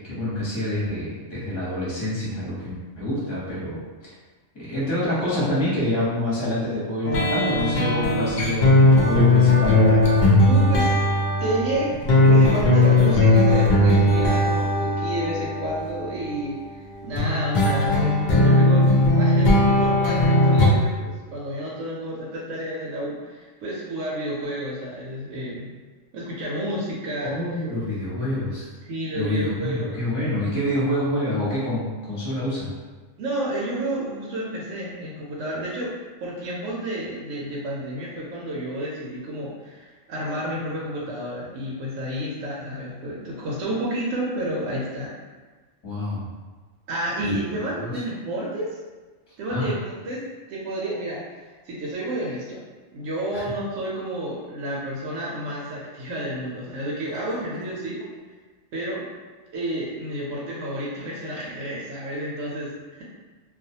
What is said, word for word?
que bueno, que hacía desde, desde la adolescencia, es algo que me gusta, pero eh, entre otras cosas también que digamos más adelante te puedo ir contando, no sé vos cuál sería tu hobby principal ahora. Pues te diré principalmente la música, es lo que que hago aquí de vez en cuando y nada, o sea, es lo que cuando más en cuando más en mi tiempo libre, pues cuando ya no tengo tantas tareas en la U, pues jugar videojuegos, ¿sabes? Eh, escuchar música, Oh, los videojuegos. sí, los Los videojuegos, qué videojuegos. bueno. ¿Y qué videojuegos juegas o qué con- consola usas? No, eh, yo juego justo en P C, en computadora. De hecho, por tiempos de, de, de pandemia fue cuando yo decidí como armar mi propia computadora. Y pues ahí está, ¿sabes? Pues, te- costó un poquito, pero ahí está. Wow. Ah, y en ¿Y temas de juegos? deportes, temas de Ah, deportes, te podría, mira, si te soy muy honesto, yo no soy como la persona más activa del mundo, ¿sabes? De que hago ejercicio sí, pero eh, mi deporte favorito es el ajedrez, ¿sabes? Entonces...